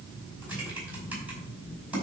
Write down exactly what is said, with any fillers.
(no speech)